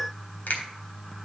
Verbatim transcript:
(no speech)